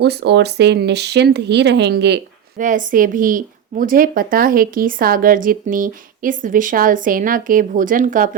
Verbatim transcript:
उस ओर से निश्चिंत ही रहेंगे। वैसे भी मुझे पता है कि सागर जितनी इस विशाल सेना के भोजन का